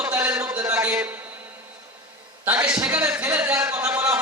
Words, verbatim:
মধ্যে থাকে, তাকে সেখানে ফেলে দেওয়ার কথা বলা